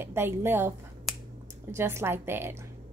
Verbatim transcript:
they left just like that.